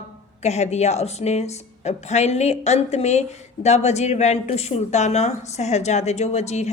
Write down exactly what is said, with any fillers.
कह दिया उसने। फाइनली अंत में द वजीर वेंट टू सुल्ताना, शहजादे जो वजीर